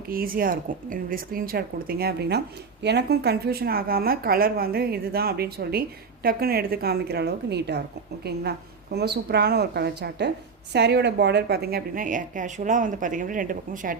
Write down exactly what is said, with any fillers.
ஈஸியாக இருக்கும். என்னுடைய ஸ்க்ரீன்ஷாட் கொடுத்தீங்க அப்படின்னா எனக்கும் கன்ஃபியூஷன் ஆகாமல் கலர் வந்து இதுதான் அப்படின்னு சொல்லி டக்குன்னு எடுத்து காமிக்கிற அளவுக்கு நீட்டாக இருக்கும். ஓகேங்களா, ரொம்ப சூப்பரான ஒரு கலர் சார்ட்டு. சாரியோட பார்டர் பார்த்திங்க அப்படின்னா கேஷுவலாக வந்து பார்த்திங்க அப்படின்னா ரெண்டு பக்கமும் ஷாட்டி